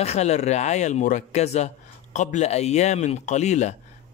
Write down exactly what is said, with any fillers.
دخل الرعاية المركزة قبل أيام قليلة